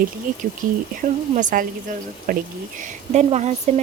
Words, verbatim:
लिए क्योंकि मसाले की ज़रूरत पड़ेगी। देन वहाँ से मैं